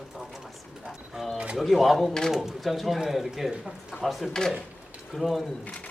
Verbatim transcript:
것 같습니다. 아, 여기 와보고 극장 처음에 이렇게 봤을 때 그런